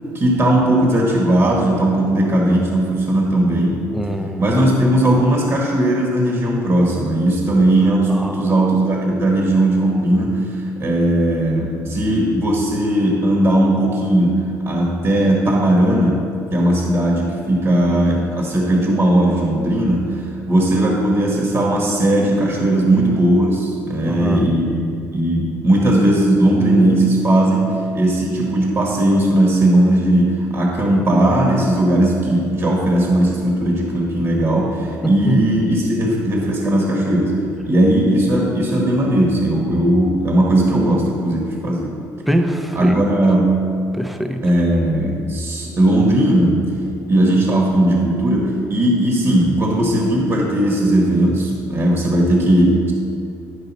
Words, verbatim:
que está um pouco desativado, já está um pouco decadente, não funciona tão bem. Hum. Mas nós temos algumas cachoeiras da região próxima, e isso também é um dos pontos altos da, da região de Londrina. É, se você andar um pouquinho até Tamarana, que é uma cidade que fica a cerca de uma hora de Londrina, você vai poder acessar uma série de cachoeiras muito boas, é, uhum. e, e muitas vezes londrinenses fazem esse tipo de passeios nas semanas de acampar nesses lugares que já oferecem uma estrutura de camping legal e, e se refrescar nas cachoeiras. E aí isso é, isso é bem maneiro, assim, eu, eu, é uma coisa que eu gosto, inclusive, de fazer. Perfeito. Agora, Perfeito. É, Londrina, e a gente estava falando de cultura, e, e sim, quando você vir vai ter esses eventos, né, você vai ter que